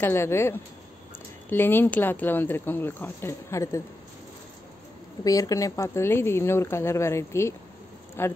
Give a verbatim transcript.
Colour Lenin கிளாத்தில் வந்திருக்கு உங்களுக்கு காட்டன். அடுத்தது இப்போ ஏற்கனவே பார்த்ததுல இது இன்னொரு கலர் வெரைட்டி.